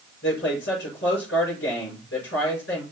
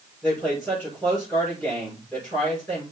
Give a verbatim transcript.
They played such a close-guarded game that try as they